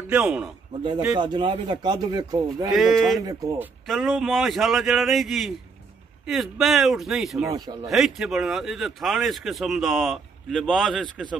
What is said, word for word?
होना बंदे जनाब इहदा कद वेखो थन वेखो चलो माशाअल्लाह जेड़ा नहीं जी इस बह उठ नहीं सकदा माशाअल्लाह इत्थे बनना इहदा थान इस किस्म दा लिबास इस किस्म